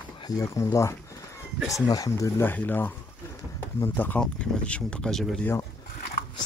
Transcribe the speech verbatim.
حياكم الله. وصلنا الحمد لله إلى منطقة كما تشوفوا منطقة جبلية